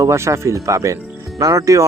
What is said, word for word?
ভালোবাসা ফিল পাবেন। নাড়ুটি